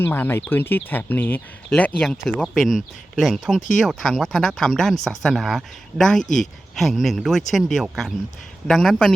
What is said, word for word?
มาในพื้นที่แถบนี้และยังถือว่าเป็นแหล่งท่องเที่ยวทางวัฒนธรรมด้านศาสนาได้อีกแห่งหนึ่งด้วยเช่นเดียวกันดังนั้น